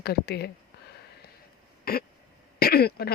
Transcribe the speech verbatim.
करते हैं और